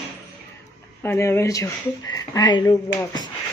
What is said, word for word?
અને હવે જો આ એનું બોક્સ